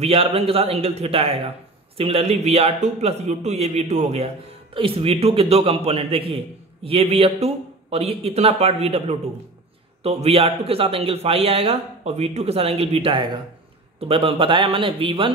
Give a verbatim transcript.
We are one के साथ angle theta आएगा। Similarly we are two plus you to, ये वी टू हो गया। तो इस वी टू के दो कंपोनेंट देखिए, ये वी एफ टू और ये इतना पार्ट वी डब्ल्यू टू। तो वी आर टू के साथ एंगल फाई आएगा और वी टू के साथ एंगल बीटा आएगा। तो बताया मैंने वी वन